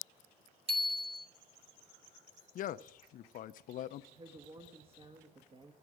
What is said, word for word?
Yes, replied Spilett. The ones in Saturn at the bottom.